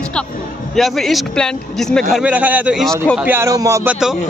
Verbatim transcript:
या फिर इश्क प्लांट जिसमें घर में रखा जाए तो इश्क हो, प्यार हो, मोहब्बत हो।